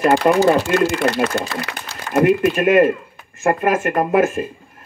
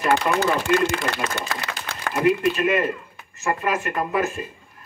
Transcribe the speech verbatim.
चाहता हूँ और अपील भी करना चाहता हूँ। अभी पिछले सत्रह सितंबर से